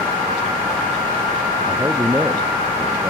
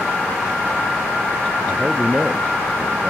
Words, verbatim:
I hardly know.